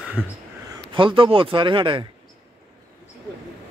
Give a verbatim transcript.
फल तो बहुत सारे हैं।